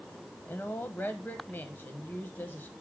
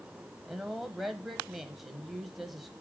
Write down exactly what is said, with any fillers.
An old red brick mansion used as a